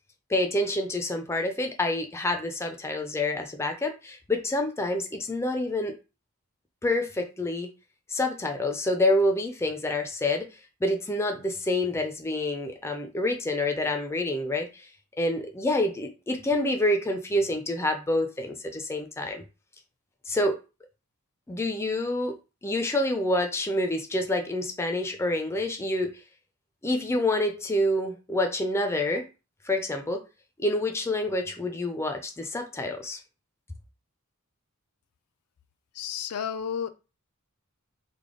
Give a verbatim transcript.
pay attention to some part of it. I have the subtitles there as a backup, but sometimes it's not even perfectly subtitles. So there will be things that are said, but it's not the same that is being um, written or that I'm reading, right? And yeah, it, it it can be very confusing to have both things at the same time. So do you usually watch movies just like in Spanish or English? You, if you wanted to watch another, for example, in which language would you watch the subtitles? So